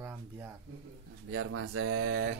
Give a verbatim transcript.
Biar biar Mas eh